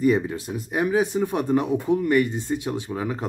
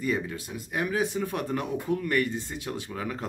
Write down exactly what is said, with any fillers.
diyebilirsiniz. Emre sınıf adına okul meclisi çalışmalarına katıldı.